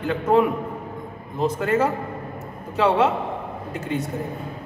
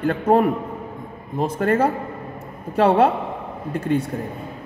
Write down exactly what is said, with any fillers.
Electron loss करेगा तो क्या होगा, डिक्रीज करेगा।